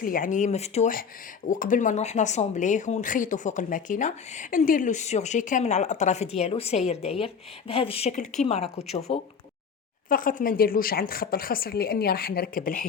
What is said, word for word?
يعني مفتوح، وقبل ما نروح نصومبليه ونخيطه فوق الماكينه ندير له السورجي كامل على الاطراف ديالو ساير داير بهذا الشكل كيما راكم تشوفوا. فقط ما نديرلوش عند خط الخصر لاني راح نركب الحجاب.